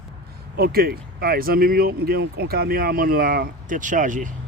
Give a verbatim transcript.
Ok, ay, zanmim yo, mwen gen yon kameraman la tet chaje.